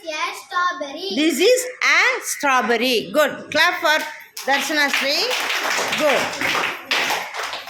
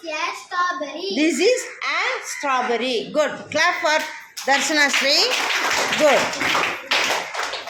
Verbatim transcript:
a strawberry. This is a strawberry. Good. Clap for Darshanasri. Good.